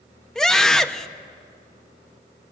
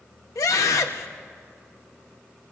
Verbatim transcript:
(no speech)